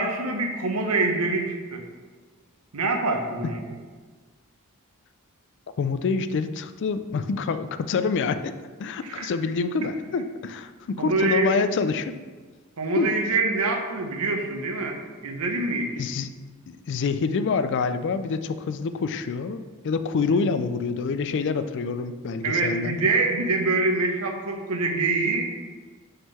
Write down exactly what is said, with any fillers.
Karşına bir komodo ejderi çıktı. Ne yapardın? Komodo ejderi çıktı. Ka kaçarım yani. Kaçabildiğim kadar. Kurtulamaya çalışıyorum. Komodo ejderi ne yaptığını biliyorsun değil mi? İzledin mi? Zehri var galiba. Bir de çok hızlı koşuyor. Ya da kuyruğuyla mı vuruyordu? Öyle şeyler hatırlıyorum belgeselden. Evet, bir de, bir de böyle meşap koskoca geyiği